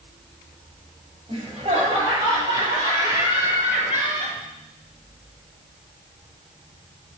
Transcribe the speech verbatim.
(no speech)